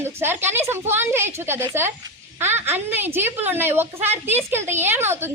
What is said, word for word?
Sir కనీసం phone చేయొచ్చు కదా సార్. అన్ని జీపులు ఉన్నాయి, ఒక్కసారి తీసుకెళ్తే ఏమవుతుంది?